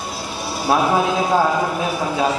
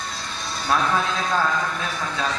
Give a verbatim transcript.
महात्मा जी ने कहा कि मैं समझा